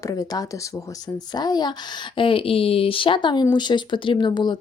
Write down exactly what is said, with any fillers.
привітати свого сенсея. І ще там йому щось потрібно було